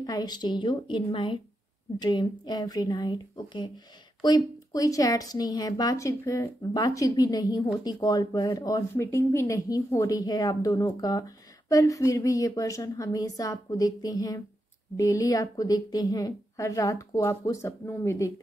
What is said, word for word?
I see you in my dream every night. Okay, कोई कोई chats नहीं है, बातचीत बातचीत भी नहीं होती कॉल पर और मीटिंग भी नहीं हो रही है आप दोनों का, पर फिर भी ये पर्सन हमेशा आपको देखते हैं, डेली आपको देखते हैं, हर रात को आपको सपनों में देखते